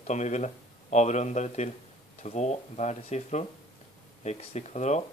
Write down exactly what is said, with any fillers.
Om vi vill avrunda det till två värdesiffror. X i kvadrat